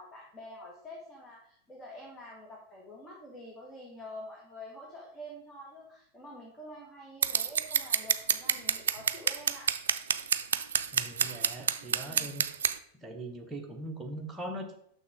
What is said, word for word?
bạn bè, hỏi sếp xem là bây giờ em làm gặp phải vướng mắc gì, có gì nhờ mọi người hỗ trợ thêm cho, chứ nếu mà mình cứ loay hoay như thế không làm được thì ra mình bị khó chịu em ạ. Ừ, dạ thì đó em, tại vì nhiều khi cũng cũng khó nói